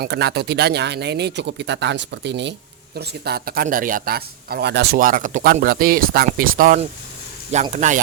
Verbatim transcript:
kena atau tidaknya. Nah ini cukup kita tahan seperti ini, terus kita tekan dari atas. Kalau ada suara ketukan berarti stang piston yang kena ya.